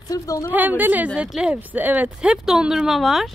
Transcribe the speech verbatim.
Sırf dondurma Hem de içinde. Lezzetli hepsi. Evet, hep dondurma var.